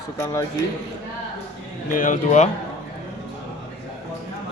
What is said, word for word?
Masukkan lagi. Ini L dua.